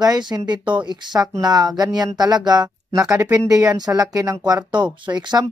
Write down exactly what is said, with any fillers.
guys, hindi to exact na ganyan talaga. Nakadepende yan sa laki ng kwarto. So example,